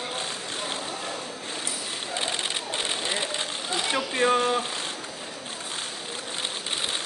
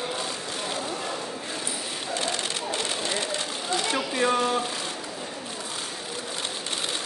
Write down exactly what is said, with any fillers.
네, 이쪽도요.